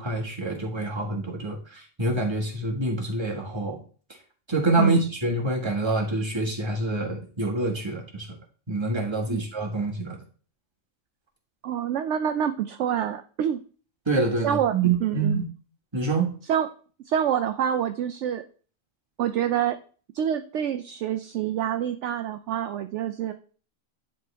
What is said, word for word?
开学就会好很多，就你会感觉其实并不是累，然后就跟他们一起嗯。学，你会感觉到就是学习还是有乐趣的，就是你能感觉到自己学到东西了的。哦，那那那那不错啊。对的，对的，像我嗯嗯，嗯，你说。像像我的话，我就是我觉得就是对学习压力大的话，我就是